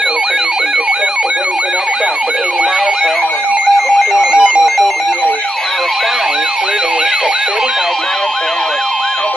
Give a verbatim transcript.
producing destructive winds in excess of eighty miles per hour. This storm was located near Palestine, moving east at forty-five miles per hour.